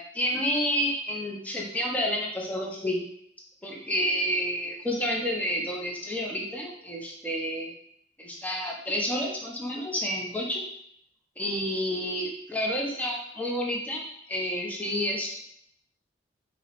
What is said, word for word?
Tiene, en septiembre del año pasado fui, porque justamente de donde estoy ahorita, este, está tres horas más o menos en coche, y la verdad está muy bonita. Eh, sí, es